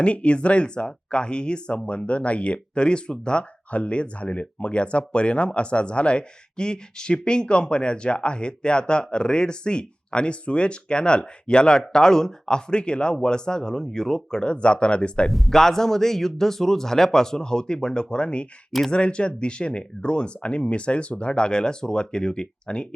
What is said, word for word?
आणि इस्रायलचा काहीही संबंध नाहीये, तरी सुद्धा हल्ले झालेले. मग याचा परिणाम असा झालाय की शिपिंग कंपन्या ज्या आहेत त्या आता रेड सी आणि सुएज कॅनल याला टाळून आफ्रिकेला वळसा घालून युरोपकडे जाताना दिसत आहेत. गाझामध्ये युद्ध सुरू झाल्यापासून हौती बंडखोरांनी इस्रायलच्या दिशेने ड्रोन्स आणि मिसाईल सुद्धा डागायला सुरुवात केली होती आणि